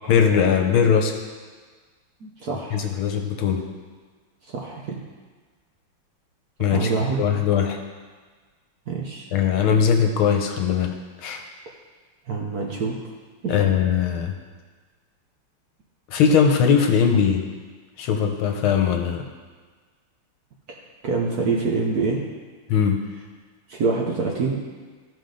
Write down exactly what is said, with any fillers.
بير بير راسل صح. كسب حداشر بطولة. صح كده. واحد ماشي كده، واحد. واحد واحد. ماشي. آه أنا مذاكر كويس، خلي بالك. يا عم هتشوف. آه في كام فريق في ال إن بي إيه؟ شوفك بقى فاهم ولا لأ. كام فريق في ال إن بي إيه؟ مم. في واحد وتلاتين.